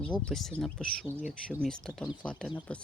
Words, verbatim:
В описі напишу, якщо місто там Фати написано.